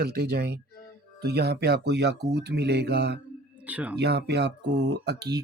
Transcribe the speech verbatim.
चलते जाएं तो यहाँ पे आपको याकूत मिलेगा, अच्छा यहाँ पे आपको अकीक